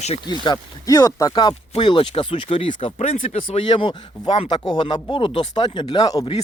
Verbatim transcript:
ще кілька. І от така пилочка, сучкорізка. В принципі, своєму вам такого набору достатньо для обрізки